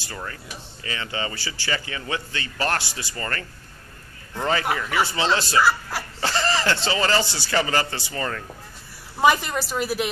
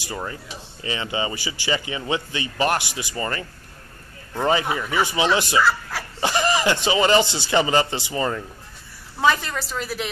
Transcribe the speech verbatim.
story, and uh, we should check in with the boss this morning right here. Here's Melissa. So what else is coming up this morning? My favorite story of the day